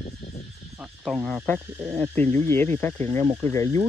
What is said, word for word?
Còn phát tìm vũ dĩa thì phát hiện ra một cái rễ dúi